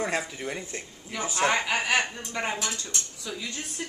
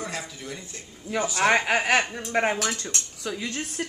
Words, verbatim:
don't have to do anything. You no, I, I, I, but I want to. So you just sit